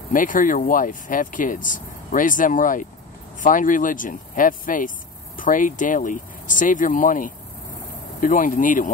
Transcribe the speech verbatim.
Make her your wife, have kids, raise them right, find religion, have faith, pray daily, save your money. You're going to need it one